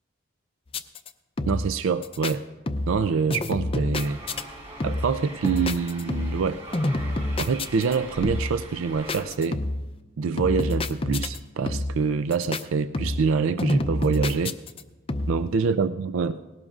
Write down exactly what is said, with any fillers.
Non, c'est sûr, ouais. Non, je, je pense que je vais- Après, en fait, l- ouais. En fait, déjà, la première chose que j'aimerais faire, c'est de voyager un peu plus. Parce que là, ça fait plus d'une année que j'ai pas voyagé. Donc, déjà, d'avoir un-